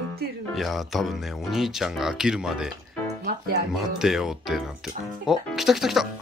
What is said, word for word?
いやー多分ねお兄ちゃんが飽きるまで待ってよってなってる。あ、来た来た来た。